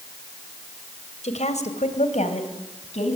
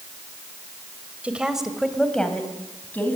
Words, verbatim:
To cast a quick look at it, gain